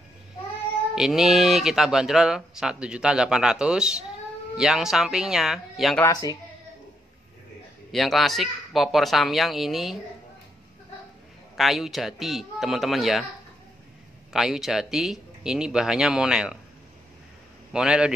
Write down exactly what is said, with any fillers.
Ini kita bandrol satu juta delapan ratus. Yang sampingnya, yang klasik, yang klasik popor Samyang ini kayu jati, teman-teman ya. Kayu jati, ini bahannya monel. Monel